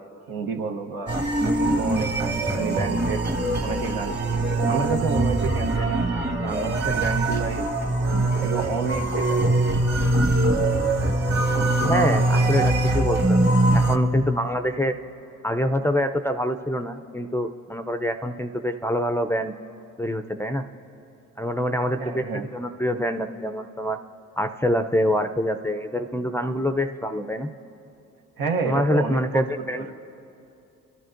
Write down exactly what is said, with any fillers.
হিন্দি বলো বা অনেক গান ল্যান্ডস্কেপ অনেকেই গান, আমার কাছে মনে হচ্ছে কেন জানি বাংলাদেশের গানগুলাই এগুলো অনেক হ্যাঁ আসলে এটা ঠিকই বলছো। এখন কিন্তু বাংলাদেশে আগে হয়তো বা এতটা ভালো ছিল না, কিন্তু মনে করো যে এখন কিন্তু বেশ ভালো ভালো ব্যান্ড তৈরি হচ্ছে, তাই না? আর মোটামুটি আমাদের তো হ্যাঁ বেশ হ্যাঁ কিছু জনপ্রিয় ব্যান্ড আছে, যেমন তোমার আর্টসেল আছে, ওয়ারফেজ আছে, এদের কিন্তু গানগুলো বেশ ভালো, তাই না? হ্যাঁ হ্যাঁ, তোমার এটা তো আসলে অনেক মানে ফেভারিট পছন্দের। ব্যান্ড